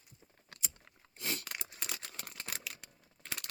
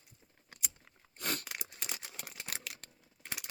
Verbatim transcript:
(no speech)